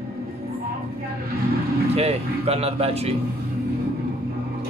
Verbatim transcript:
Okay, got another battery.